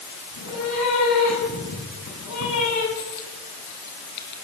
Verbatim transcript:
(no speech)